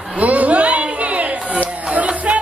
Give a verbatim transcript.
Right here. Yeah.